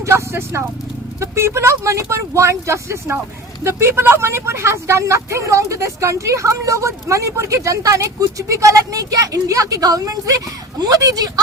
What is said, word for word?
justice now. The people of Manipur want justice now. The people of Manipur has done nothing wrong to this country. हम लोगों मणिपुर की जनता ने कुछ भी गलत नहीं किया. इंडिया की गवर्नमेंट से मोदी जी